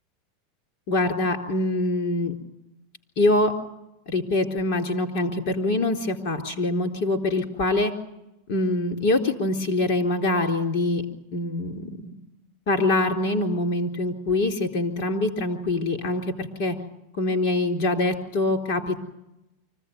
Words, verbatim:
Guarda, mhmm, io ripeto, immagino che anche per lui non sia facile, motivo per il quale, mhmm, io ti consiglierei magari di, mhmm, parlarne in un momento in cui siete entrambi tranquilli, anche perché, come mi hai già detto, capi